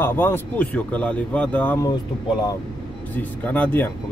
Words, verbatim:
V-am spus eu că la livadă am stupul ăla zis, canadian.